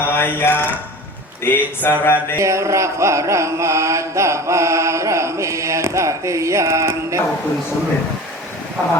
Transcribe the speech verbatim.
ายะติสรเนระปรมาตปารเมตติยังได้คุณสำเร็จ